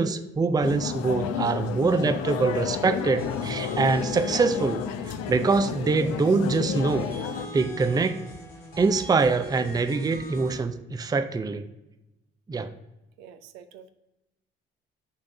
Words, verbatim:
who balance both are more adaptable, respected, and successful because they don't just know, they connect, inspire, and navigate emotions effectively. Yeah. Yes, I totally